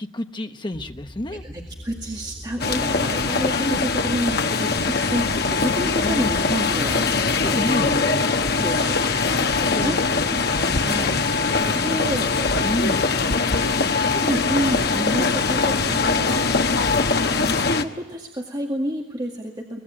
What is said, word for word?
菊池選手ですね。えっとね、菊池下という名前の方が多いんですけど、菊池選手ってもともと多分ジャンプ結構前からやってらっしゃるんですよね。で、うん、多分、うん、あの方が、あの、公式戦だと確か最後にプレーされてた